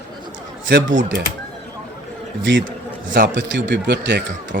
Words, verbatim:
Це буде від записів в бібліотеках.